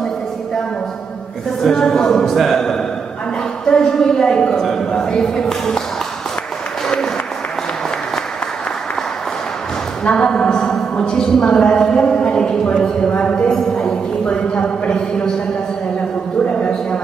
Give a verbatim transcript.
necesitamos. نحتاج مساعدة. نحتاج إليكم. Nada más. Muchísimas gracias al equipo del Cervantes, al equipo de esta preciosa Casa de la Cultura que se llama